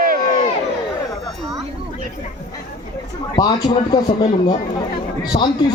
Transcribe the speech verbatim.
पाँच मिनट का समय लूंगा, शांति